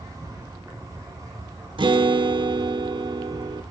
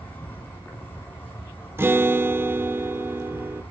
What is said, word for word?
(no speech)